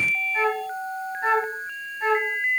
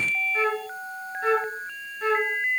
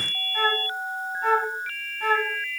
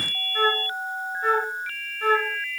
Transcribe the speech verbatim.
(no speech)